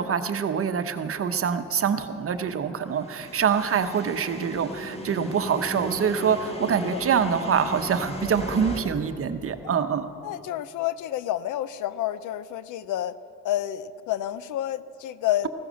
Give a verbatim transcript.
的话，其实我也在承受相相同的这种可能伤害，或者是这种这种不好受，所以说我感觉这样的话好像比较公平一点点。嗯嗯。那就是说，这个有没有时候，就是说这个呃，可能说这个